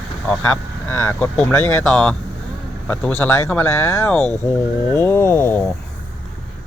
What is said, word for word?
ออกครับอ่ากดปุ่มแล้วยังไงต่อประตูสไลด์เข้ามาแล้วโอ้โห